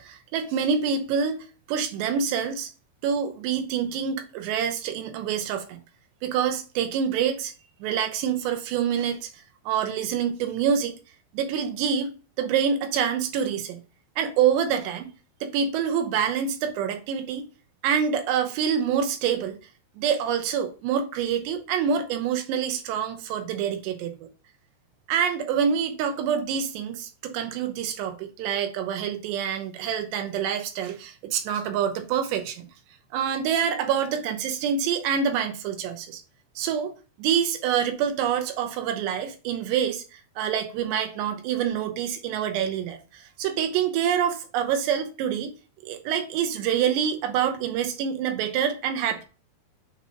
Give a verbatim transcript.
Like many people push themselves to be thinking rest in a waste of time because taking breaks, relaxing for a few minutes, or listening to music that will give the brain a chance to reset. And over the time, the people who balance the productivity and uh, feel more stable, they also more creative and more emotionally strong for the dedicated work. And when we talk about these things to conclude this topic, like our healthy and health and the lifestyle, it's not about the perfection. Uh, they are about the consistency and the mindful choices. So these uh, ripple thoughts of our life in ways uh, like we might not even notice in our daily life. So taking care of ourselves today, eh, like is really about investing in a better and happy